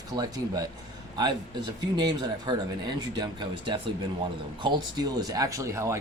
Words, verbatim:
collecting, but I've there's a few names that I've heard of, and Andrew Demko has definitely been one of them. Cold Steel is actually how I